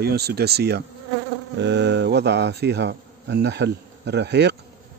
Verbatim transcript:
عيون سداسية وضع فيها النحل الرحيق.